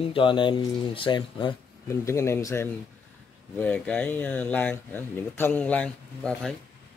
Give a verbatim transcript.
cho anh em xem ha, minh chứng anh em xem về cái lan, những cái thân lan ta thấy